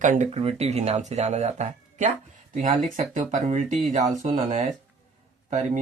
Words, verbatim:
Conductivity भी नाम से जाना जाता है। क्या? तो यहाँ लिख सकते हो permittivity is also known as permit